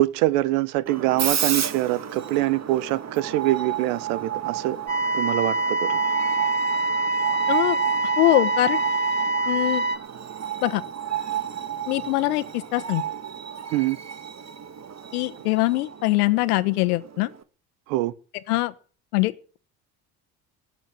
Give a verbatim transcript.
रोजच्या गरजांसाठी गावात आणि शहरात कपडे आणि पोशाख कसे वेगवेगळे असावेत, असं तुम्हाला वाटतं बरं? अ, हो, कारण अं, बघा, मी तुम्हाला ना एक किस्सा सांगते, हं. की जेव्हा मी पहिल्यांदा गावी गेले होते ना, हो. तेव्हा म्हणजे